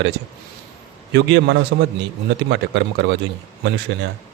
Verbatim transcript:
કરે છે। યોગીએ માનવ સમાજની ઉન્નતિ માટે કર્મ કરવા જોઈએ। મનુષ્યને